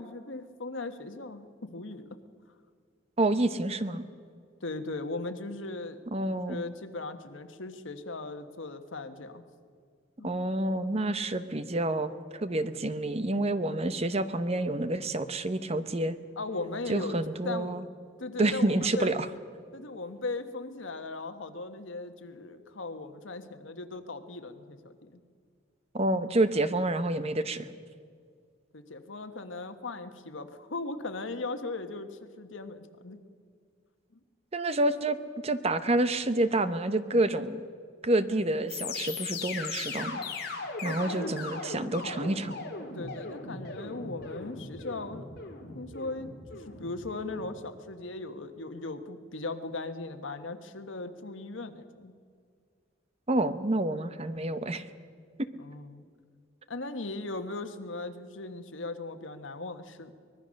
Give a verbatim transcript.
是被封在学校，无语了。哦，疫情是吗？对对，我们就是就哦是基本上只能吃学校做的饭这样子。哦，那是比较特别的经历，因为我们学校旁边有那个小吃一条街，啊，我们也有，就很但多，对对，对，但我们被，您吃不了。对对，我们被封起来了，然后好多那些就是靠我们赚钱的就都倒闭了，那些小店。哦，就是解封了，然后也没得吃。对，解封了可能换一批吧，不过我可能要求也就是吃吃淀粉肠这个。就那时候就就打开了世界大门啊，就各种各地的小吃不是都能吃到吗？然后就怎么想都尝一尝。对对，但感觉我们学校听说就是，比如说那种小吃街有有有不比较不干净的，把人家吃的住医院那种。哦，那我们还没有哎。哦，啊，那你有没有什么就是你学校生活比较难忘的事？